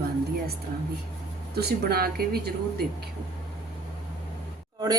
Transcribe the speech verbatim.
ਬਣਦੀ ਹੈ ਇਸ ਤਰ੍ਹਾਂ ਦੀ। ਤੁਸੀਂ ਬਣਾ ਕੇ ਵੀ ਜ਼ਰੂਰ ਦੇਖਿਓ।